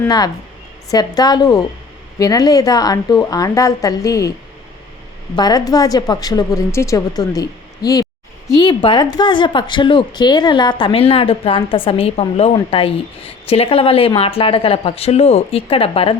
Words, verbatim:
ఉన్న శబ్దాలు వినలేదా అంటూ ఆండాళ్ తల్లి భరద్వాజ పక్షుల గురించి చెబుతుంది. ఈ ఈ భరద్వాజ పక్షులు కేరళ, తమిళనాడు ప్రాంత సమీపంలో ఉంటాయి. చిలకల వలె మాట్లాడగల పక్షులు ఇక్కడ భరద్వాజ